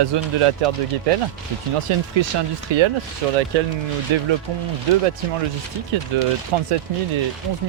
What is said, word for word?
La zone de la terre de Guépel, c'est une ancienne friche industrielle sur laquelle nous développons deux bâtiments logistiques de trente-sept mille et onze mille